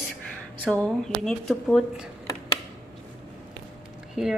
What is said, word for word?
So you need to put here